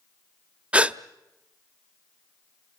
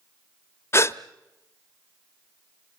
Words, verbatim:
(no speech)